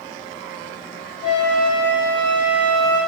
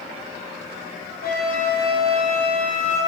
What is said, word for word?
(no speech)